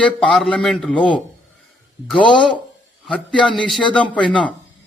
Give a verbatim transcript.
parliament లో go హత్య నిషేధం పైన